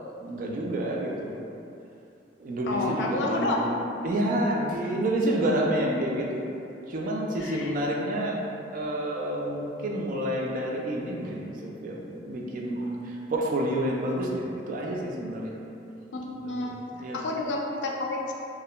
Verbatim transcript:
Enggak juga gitu. Indonesia oh, kamu apa dong? Iya, Indonesia juga rame yang kayak gitu. Cuman sisi menariknya uh, mungkin mulai dari ini ya, bikin portfolio yang bagus gitu aja sih sebenarnya. Hmm, hmm. Ya. Aku juga tertarik